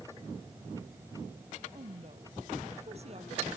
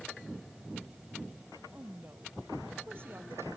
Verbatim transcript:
Oh no, of course you are.